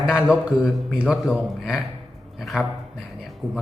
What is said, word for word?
ด้านลบคือมีลดลงนะนะครับเนี่ยกลุ่ม